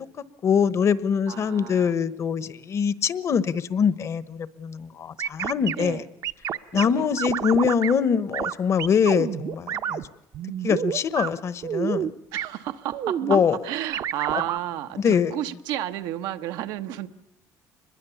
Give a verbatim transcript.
똑같고 노래 부르는 아. 사람들도 이제 이 친구는 되게 좋은데 노래 부르는 거 잘하는데 네. 나머지 두 명은 뭐 정말 왜 정말 아주 듣기가 좀 싫어요 사실은. 뭐 어 아 네. 듣고 싶지 않은 음악을 하는 분